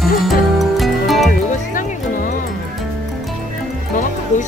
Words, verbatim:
아, 여기가 시장이구나. 너 아까 거기